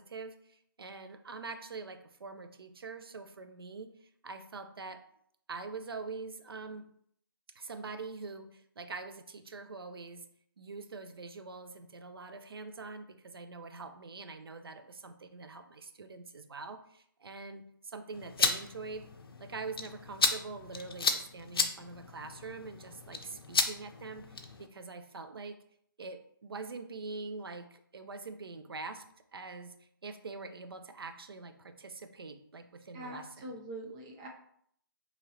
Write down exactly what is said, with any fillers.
And I'm actually like a former teacher. So for me, I felt that I was always um, somebody who, like I was a teacher who always used those visuals and did a lot of hands-on because I know it helped me. And I know that it was something that helped my students as well. And something that they enjoyed. Like I was never comfortable literally just standing in front of a classroom and just like speaking at them because I felt like it wasn't being like, it wasn't being grasped as if they were able to actually like participate like within the lesson. Absolutely.